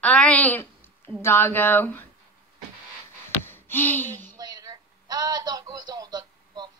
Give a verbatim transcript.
Alright, doggo. Hey. Uh, doggos don't look well.